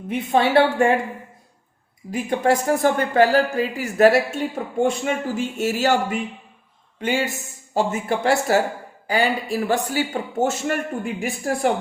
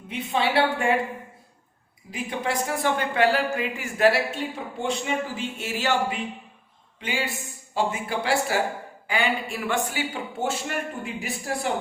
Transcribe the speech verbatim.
we find out that the capacitance of a parallel plate is directly proportional to the area of the plates of the capacitor and inversely proportional to the distance of